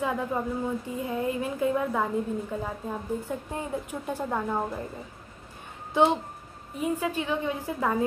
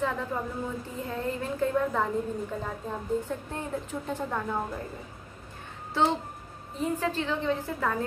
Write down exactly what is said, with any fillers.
ज़्यादा प्रॉब्लम होती है, इवन कई बार दाने भी निकल आते हैं। आप देख सकते हैं इधर छोटा सा दाना होगा इधर, तो इन सब चीज़ों की वजह से दाने